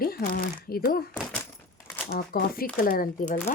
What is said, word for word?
ಇದು coffee colour ಅಂತೀವಲ್ವ